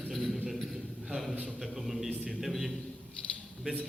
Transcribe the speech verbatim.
Це не дуже гарно, що в такому місці, де ви їх без